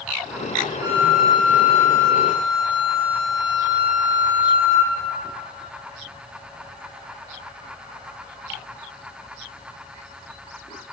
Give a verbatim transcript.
(no speech)